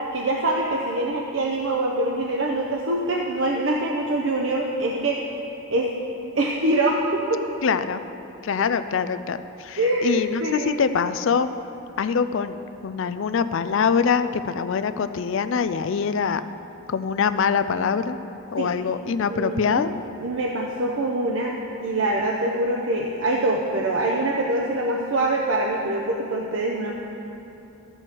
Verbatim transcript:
que ya sabes que si vienes aquí a Lima o a Perú en general, no te asustes, no hay, no es que hay muchos juniors, es que es, es you know. Claro, claro, claro, claro. Y no sé si te pasó algo con, con alguna palabra que para vos era cotidiana y ahí era como una mala palabra o sí. algo inapropiado. Me pasó con una y la verdad te juro que hay dos, pero hay una que te voy a decir la más suave para mí, pero yo creo que para ustedes no.